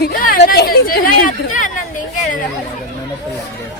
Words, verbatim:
ನೆನಪಿಲ್ಲ